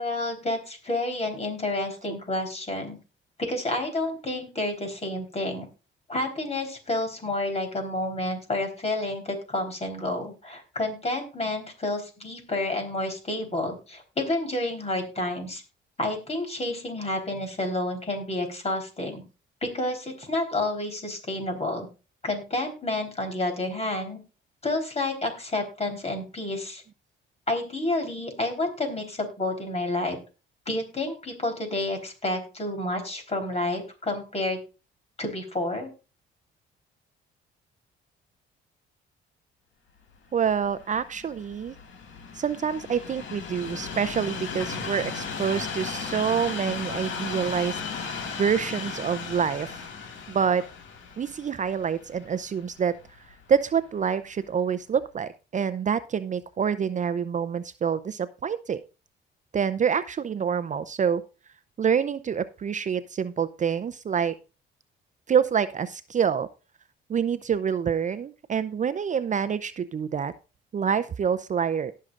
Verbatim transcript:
Well, that's very an interesting question because I don't think they're the same thing. Happiness feels more like a moment or a feeling that comes and goes. Contentment feels deeper and more stable, even during hard times. I think chasing happiness alone can be exhausting because it's not always sustainable. Contentment, on the other hand, feels like acceptance and peace. Ideally, I want a mix of both in my life. Do you think people today expect too much from life compared to before? Well, actually, sometimes I think we do, especially because we're exposed to so many idealized versions of life. But we see highlights and assumes that that's what life should always look like, and that can make ordinary moments feel disappointing. Then they're actually normal. So learning to appreciate simple things like feels like a skill we need to relearn. And when I manage to do that, life feels lighter.